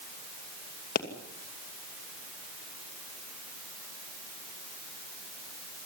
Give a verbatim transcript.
(no speech)